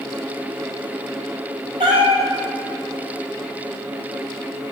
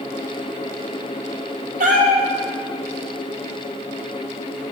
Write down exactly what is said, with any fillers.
(no speech)